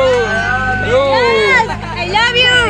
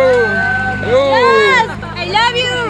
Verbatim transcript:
Yes, I love you.